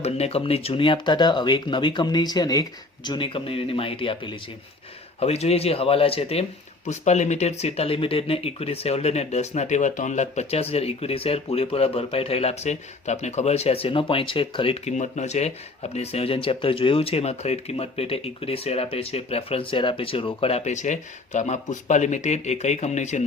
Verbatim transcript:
બંને કંપની જૂની આપતા હતા, હવે એક નવી કંપની છે અને એક જૂની કંપનીની માહિતી આપેલી છે. હવે જોઈએ જે હવાલા છે તે પુષ્પા લિમિટેડ, સીતા લિમિટેડને ઇક્વિટી શેર હોલ્ડરને દસના ટેવા ત્રણ લાખ પચાસ હજાર ઇક્વિટી શેર પૂરેપૂરા ભરપાઈ થયેલ આપશે. તો આપણે ખબર છે આ શેરનો પોઈન્ટ છે, ખરીદ કિંમતનો છે. આપણે સંયોજન ચેપ્ટર જોયું છે, એમાં ખરીદ કિંમત પેટે ઇક્વિટી શેર આપે છે, પ્રેફરન્સ શેર આપે છે, રોકડ આપે છે. તો આમાં પુષ્પા લિમિટેડ એ કઈ કંપની છે?